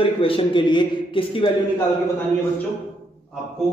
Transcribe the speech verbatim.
Equation के लिए किसकी वैल्यू निकाल के बतानी है बच्चों आपको?